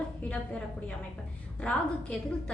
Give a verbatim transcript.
இடம் பெறக்கூடிய அமைப்பு. ராகு கேது